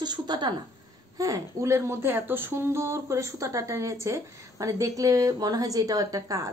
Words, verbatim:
সুতা টানা, হ্যাঁ উলের মধ্যে এত সুন্দর করে সুতাটা টেনেছে, মানে দেখলে মনে হয় যে এটাও একটা কাজ।